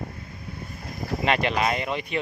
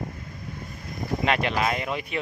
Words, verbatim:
น่าจะหลายร้อยเที่ยว